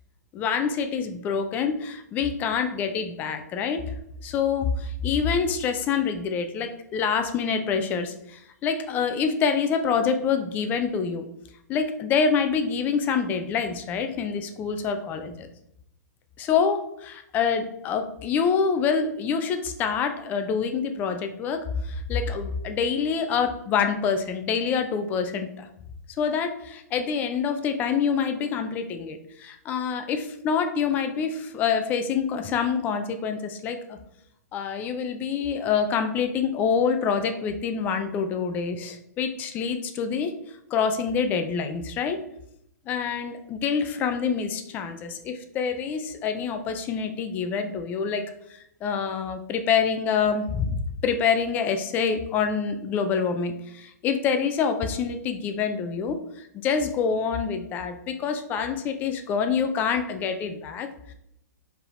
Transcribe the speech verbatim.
Once it is broken, we can't get it back, right? So even stress and regret, like last minute pressures, like uh, if there is a project work given to you, like they might be giving some deadlines, right, in the schools or colleges. So uh, uh, you will you should start uh, doing the project work like uh, daily or one percent, daily or two percent, so that at the end of the time you might be completing it. Uh, if not, you might be f- uh, facing co- some consequences, like uh, uh, you will be uh, completing all project within one to two days, which leads to the crossing the deadlines, right? And guilt from the missed chances. If there is any opportunity given to you, like uh, preparing a preparing a essay on global warming, if there is an opportunity given to you, just go on with that, because once it is gone you can't get it back.